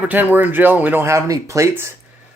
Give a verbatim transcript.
Pretend we're in jail and we don't have any plates.